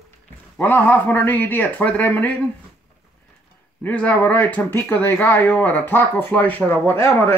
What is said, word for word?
Wanna half minute new idea, zwei, drei Minuten. Nu zijn we uit een pico de gallo, oder Taco Fleisch, oder whatever.